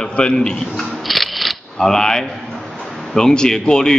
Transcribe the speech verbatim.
分离。好，来溶解过滤。